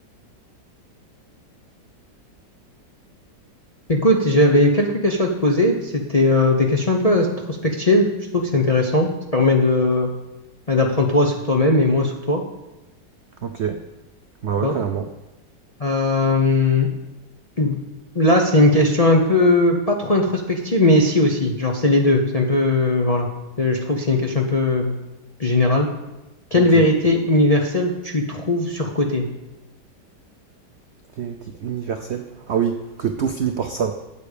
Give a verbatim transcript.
Écoute, j'avais quelques questions à te poser. C'était euh, des questions un peu introspectives. Je trouve que c'est intéressant. Ça permet de, bah, d'apprendre toi sur toi-même et moi sur toi. Ok, bah ouais, D'accord. carrément. Euh, Là, c'est une question un peu, pas trop introspective, mais si aussi. Genre, c'est les deux. C'est un peu, voilà. Euh, Je trouve que c'est une question un peu générale. Quelle Ok. vérité universelle tu trouves surcotée? Vérité universelle. Ah oui, que tout finit par ça.